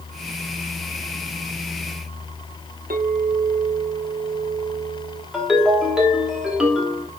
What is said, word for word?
(no speech)